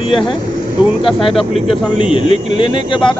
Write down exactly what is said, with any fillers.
लिए हैं तो उनका शायद एप्लीकेशन लिए, लेकिन लेने के बाद